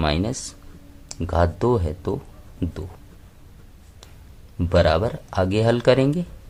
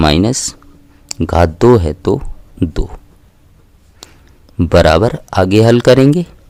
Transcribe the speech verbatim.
minus घात दो है तो दो बराबर, आगे हल करेंगे